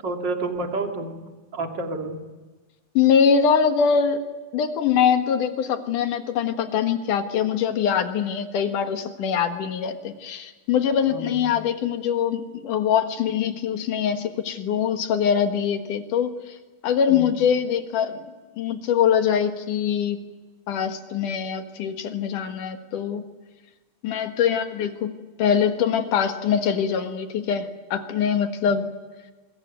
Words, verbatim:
तो तेरा तुम बताओ, तुम आप क्या करोगे? मेरा अगर, देखो मैं तो, देखो सपने में तो मैंने पता नहीं क्या किया, मुझे अब याद भी नहीं है, कई बार वो सपने याद भी नहीं रहते। मुझे बस इतना ही याद है कि मुझे वो वॉच मिली थी, उसमें ऐसे कुछ रूल्स वगैरह दिए थे। तो अगर मुझे देखा, मुझसे बोला जाए कि पास्ट में या फ्यूचर में जाना है, तो मैं तो यार देखो, पहले तो मैं पास्ट में चली जाऊंगी, ठीक है, अपने मतलब